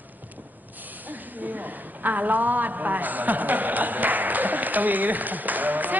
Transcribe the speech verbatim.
อ่ารอดไปต้องมีอย่างนี้ด้วย